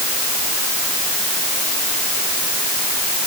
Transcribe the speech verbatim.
(no speech)